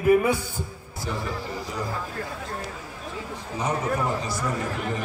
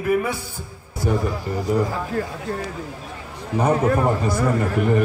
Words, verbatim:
بمصر. سادة الحضور النهارده طبعا احنا سمعنا كلنا